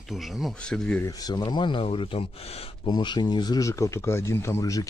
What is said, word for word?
тоже, ну, все двери, все нормально. Я говорю, там по машине из рыжиков только один там рыжик